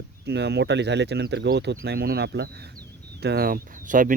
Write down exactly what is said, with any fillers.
मोठाली झाल्याच्या नंतर गवत होत नाही, म्हणून आपला सोयाबीन